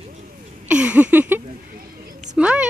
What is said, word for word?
Smile.